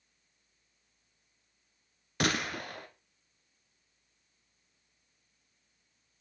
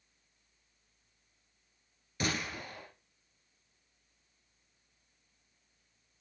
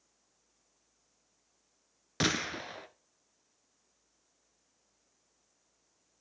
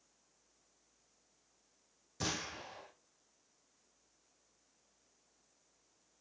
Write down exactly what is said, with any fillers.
(no speech)